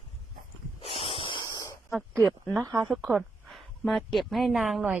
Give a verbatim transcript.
มาเก็บนะคะทุกคนมาเก็บให้นางหน่อย